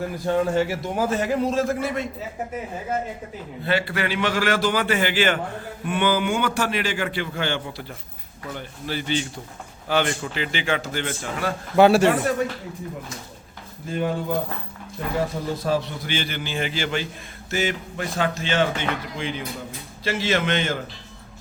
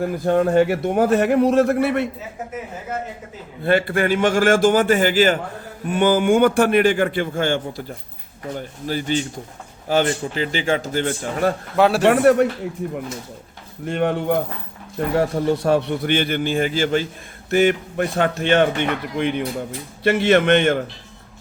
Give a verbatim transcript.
ਨਿਸ਼ਾਨ ਹੈਗੇ ਦੋਵਾਂ ਤੇ ਹੈਗੇ ਮੂਰਲੇ ਤੱਕ ਨਹੀਂ ਬਈ ਇੱਕ ਤੇ ਹੈਗਾ ਇੱਕ ਤੇ ਨਹੀਂ ਇੱਕ ਤੇ ਨਹੀਂ ਮਗਰ ਲਿਆ ਦੋਵਾਂ ਤੇ ਹੈਗੇ ਆ ਮੂੰਹ ਮੱਥਾ ਨੇੜੇ ਕਰਕੇ ਵਿਖਾਇਆ ਪੁੱਤ ਜਾ ਬੜਾ ਨਜ਼ਦੀਕ ਤੋਂ ਆ ਵੇਖੋ ਟੇਡੇ ਕੱਟ ਦੇ ਵਿੱਚ ਆ ਹਨਾ ਬੰਨਦੇ ਬੰਨਦੇ ਬਈ ਇੱਥੇ ਹੀ ਬੰਨਦੇ ਲੇਵਾ ਲੂਵਾ ਚੰਗਾ ਥੱਲੋਂ ਸਾਫ ਸੁਥਰੀ ਆ ਜਿੰਨੀ ਹੈਗੀ ਆ ਬਈ ਤੇ ਬਈ ਸੱਠ ਹਜ਼ਾਰ ਦੀ ਵਿੱਚ ਕੋਈ ਨਹੀਂ ਆਉਂਦਾ ਬਈ ਚੰਗੀ ਆ ਮੈਂ ਯਾਰ